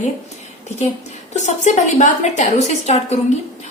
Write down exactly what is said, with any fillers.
ठीक है, तो सबसे पहली बात मैं टैरो से स्टार्ट करूंगी